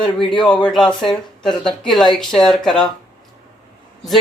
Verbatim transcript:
जर व्हिडिओ आवडला असेल तर नक्की लाईक शेअर करा.